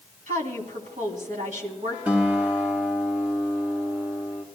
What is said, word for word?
How do you propose that I should work?